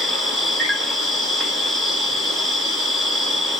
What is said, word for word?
(no speech)